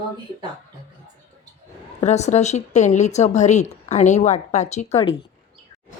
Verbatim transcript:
मग हे ताक टाकायचं. रसरशीत तेंडलीचं भरीत आणि वाटपाची कढी.